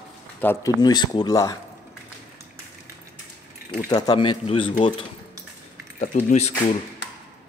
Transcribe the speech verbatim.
Tá tudo no escuro lá. O tratamento do esgoto. Tá tudo no escuro.